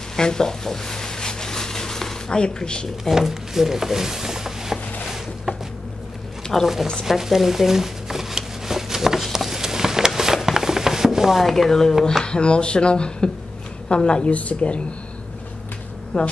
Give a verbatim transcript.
and thoughtful. I appreciate any little thing. I don't expect anything, which is why I get a little emotional. I'm not used to getting